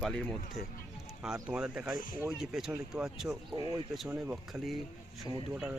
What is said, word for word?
বালির মধ্যে। আর তোমাদের দেখাই ওই যে পেছনে দেখতে পাচ্ছ, ওই পেছনে বকখালি সমুদ্রটা